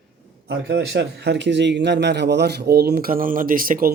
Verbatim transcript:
Arkadaşlar herkese iyi günler, merhabalar. Oğlumun kanalına destek olmak